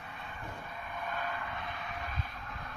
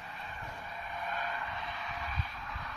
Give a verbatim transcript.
(no speech)